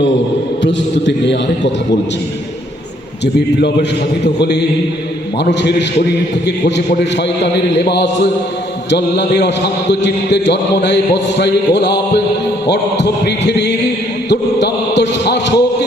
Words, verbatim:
প্রস্তুতি নিয়ে আরেক কথা বলছি যে বিপ্লবে সাধিত হলে মানুষের শরীর থেকে খসে পড়ে শয়তানের লেবাস, জল্লাদের অশান্ত চিত্তে জন্ম নেয় বস্ত্রায়ী গোলাপ, অর্থ পৃথিবীর দুর্দান্ত শাসক